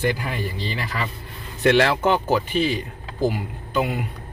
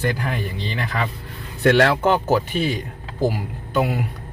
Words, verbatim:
เซตให้อย่างนี้นะครับเสร็จแล้วก็กดที่ปุ่มตรง